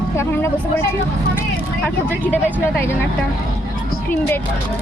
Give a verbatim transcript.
তো এখন আমরা বসে পড়েছি আর খুব জোর খিদে পেয়েছিল তাই জন্য একটা ক্রিম ব্রেড